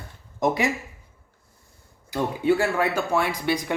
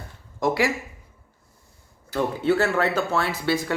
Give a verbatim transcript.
Okay. Okay, you can write the points basically.